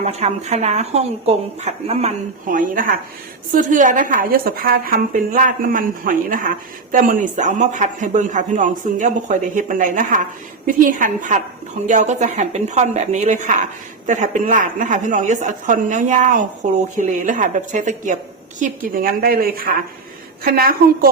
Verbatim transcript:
มาทำคะน้าฮ่องกงผัดน้ำมันหอยนะคะซื้อเทือนะคะยศภาทำเป็นราดน้ำมันหอยนะคะแต่มื้อนี้จะเอามาผัดให้เบิ่งค่ะพี่น้องซึ่งย่าบ่ค่อยได้เฮ็ดปานใดนะคะวิธีหั่นผัดของยาก็จะหั่นเป็นท่อนแบบนี้เลยค่ะแต่ถ้าเป็นราดนะคะพี่น้องย่าจะเอาท่อนยาวๆโคโลเคเลเลยค่ะแบบใช้ตะเกียบคีบกินอย่างนั้นได้เลยค่ะคะน้าฮ่องกง